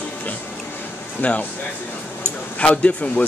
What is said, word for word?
Okay. Now, how different was